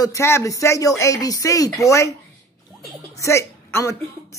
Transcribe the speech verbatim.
tablet. Say your A B Cs, boy. Say, I'm a...